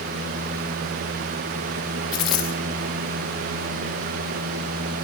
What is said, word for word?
(no speech)